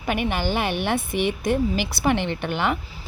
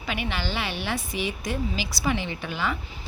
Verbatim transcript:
பண்ணி நல்லா எல்லாம் சேர்த்து மிக்ஸ் பண்ணி விட்டுடலாம்.